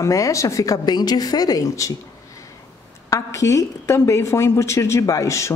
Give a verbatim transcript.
A mecha fica bem diferente. Aqui também vou embutir de baixo.